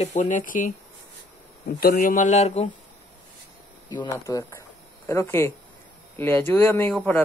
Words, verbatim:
Se pone aquí un tornillo más largo y una tuerca. Espero que le ayude, amigo, para